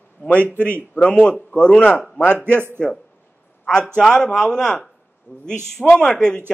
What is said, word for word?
मैत्री, प्रमोद, करुणा, माध्यस्थ्य, आ चार भावना विश्व माटे विचार